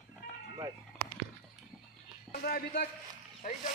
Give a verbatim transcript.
बस अभी तक सही चल